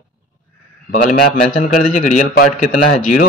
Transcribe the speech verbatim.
बगल में आप मेंशन कर दीजिए कि रियल पार्ट कितना है, जीरो